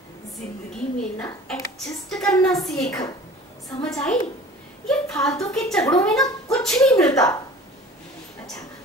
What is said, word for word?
जिंदगी में ना एडजस्ट करना सीख, समझ आई? ये फालतू के झगड़ों में ना कुछ नहीं मिलता।